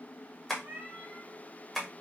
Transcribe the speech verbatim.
(no speech)